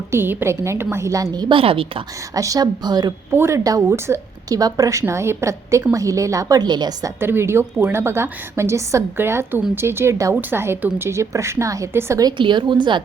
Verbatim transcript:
ओटी प्रेग्नंट महिलांनी भरावी का? अशा भरपूर डाऊट्स किंवा प्रश्न हे प्रत्येक महिलेला पडलेले असतात. तर व्हिडिओ पूर्ण बघा, म्हणजे सगळ्या तुमचे जे डाऊट्स आहेत, तुमचे जे प्रश्न आहेत ते सगळे क्लिअर होऊन जातील.